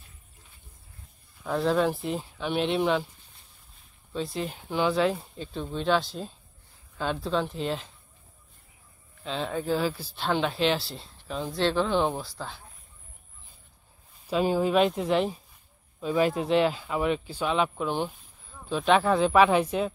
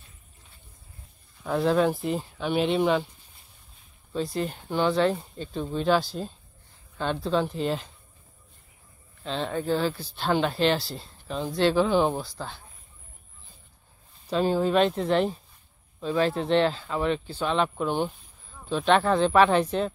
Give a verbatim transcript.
আজা ফ্যান্সি আমি আর ইমরান কইছি ন যাই একটু ঘুরে আসি আর দোকান থেকে কিছু ঠান্ডা খেয়ে আসি, কারণ যে গরম অবস্থা। তো আমি ওই বাড়িতে যাই, ওই বাড়িতে যাই আবার কিছু আলাপ করবো। তো টাকা যে পাঠাইছে